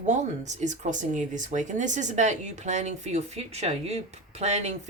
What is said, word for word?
Wands is crossing you this week, and this is about you planning for your future, you planning for